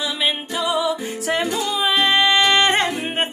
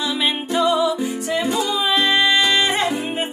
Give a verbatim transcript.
lamento se muere.